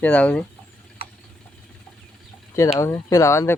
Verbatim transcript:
ચેત આવશે ચેત આવશે પેલા વાંધો